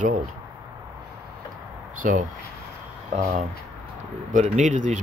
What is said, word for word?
old. So, uh, but it needed these